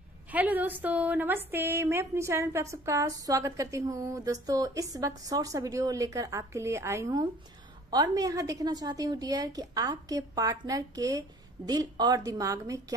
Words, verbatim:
Hello दोस्तों, नमस्ते। मैं अपने चैनल पे आप सबका स्वागत करती हूँ। दोस्तों, इस वक्त शॉर्ट सा वीडियो लेकर आपके लिए आई हूँ और मैं यहाँ देखना चाहती हूँ डियर कि आपके पार्टनर के दिल और दिमाग में क्या